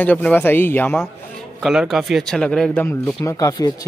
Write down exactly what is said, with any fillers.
जो अपने पास आई यामा, कलर काफ़ी अच्छा लग रहा है, एकदम लुक में काफ़ी अच्छी